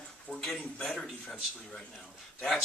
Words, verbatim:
We're getting better defensively right now. That's